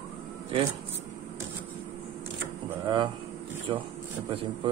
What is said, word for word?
Okay. Baiklah, pincah simple-simple.